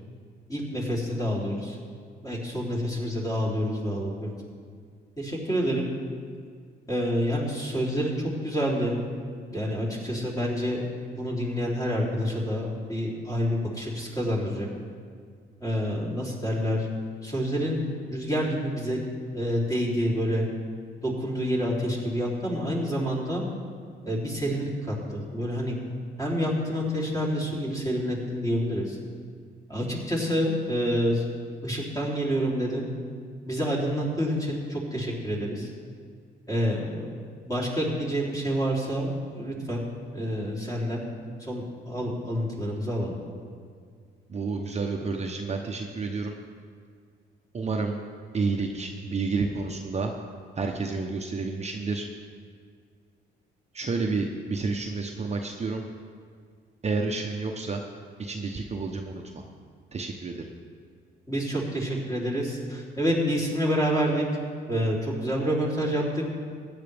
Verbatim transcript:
İlk nefeste de ağlıyoruz. Belki son nefesimizde de ağlıyoruz ve ağlıyoruz. Teşekkür ederim. Ee, yani sözlerin çok güzeldi. Yani açıkçası bence bunu dinleyen her arkadaşa da bir ayrı bakış açısı kazandıracak. Ee, nasıl derler? Sözlerin rüzgar gibi bize e, değdi, böyle dokunduğu yeri ateş gibi yaktı ama aynı zamanda e, bir serinlik kattı. Böyle hani hem yaktın ateşle hem de su gibi serinlettin diyebiliriz. Açıkçası e, ışıktan geliyorum dedin. Bizi aydınlattığın için çok teşekkür ederiz. E, başka ekleyeceğim bir şey varsa lütfen e, senden son al, alıntılarımızı alalım. Bu güzel röportaj için ben teşekkür ediyorum. Umarım iyilik, bilgilik konusunda herkese yol gösterebilmişimdir. Şöyle bir bitiriş cümlesi kurmak istiyorum. Eğer ışığın yoksa içindeki kıvılcımı unutma. Teşekkür ederim. Biz çok teşekkür ederiz. Evet, Nisim'le beraberdik. Ee, çok güzel bir röportaj yaptık.